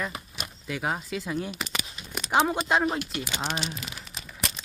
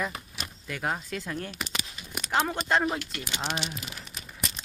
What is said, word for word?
내가 세상에 까먹었다는 거 있지. 아유.